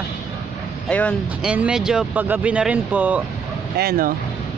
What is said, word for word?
Ayun, and medyo paggabi na rin po. Ayan o.